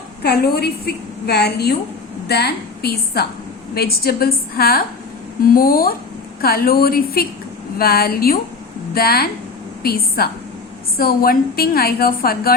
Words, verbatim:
calorific value than pizza. Vegetables have more calorific value than pizza. So one thing I have forgot.